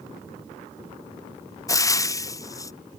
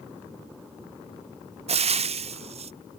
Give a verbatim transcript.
(no speech)